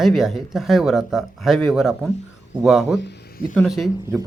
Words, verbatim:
Highway आहे त्या हायवेवर आता हायवेवर आपण उभा आहोत. इथूनच हे रिपोर्ट